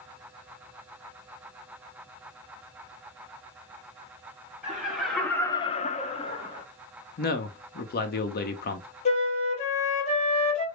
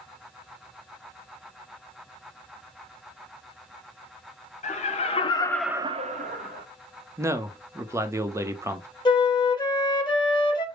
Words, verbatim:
"No," replied the old lady promptly.